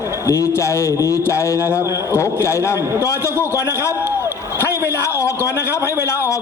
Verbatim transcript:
ดีใจดีใจนะครับตกใจน้ำรอสักครู่ก่อนนะครับให้เวลาออกก่อนนะครับให้เวลาออก